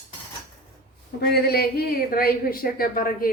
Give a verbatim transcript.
അപ്പം ഇതിലേക്ക് ഡ്രൈ ഫിഷൊക്കെ പറക്കി